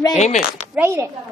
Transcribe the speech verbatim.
Rate Amen. It. Rate it.